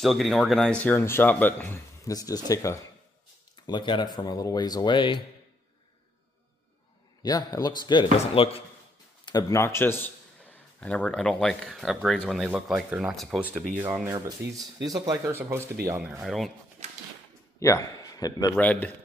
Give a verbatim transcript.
Still getting organized here in the shop, but let's just take a look at it from a little ways away. Yeah, it looks good. It doesn't look obnoxious. I never, I don't like upgrades when they look like they're not supposed to be on there, but these, these look like they're supposed to be on there. I don't, yeah, it, the red